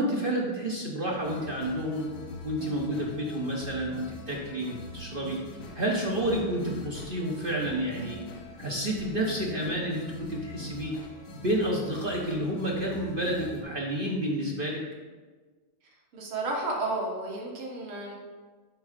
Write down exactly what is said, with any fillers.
أنتِ فعلًا بتحسّي براحة وأنتِ عندهم وأنتِ موجودة في بيتهم مثلًا وأنتِ بتاكلي وأنتِ بتشربي، هل شعورِك وأنتِ في وسطيهم فعلًا يعني حسّيتِ بنفس الأمان اللي أنتِ كنتِ بتحسّي بيه بين أصدقائِك اللي هم كانوا من بلدِك ومحليين بالنسبة لِك؟ بصراحة آه، ويمكن